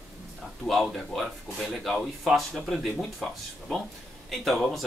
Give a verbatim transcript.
atual de agora, ficou bem legal e fácil de aprender, muito fácil, tá bom? Então vamos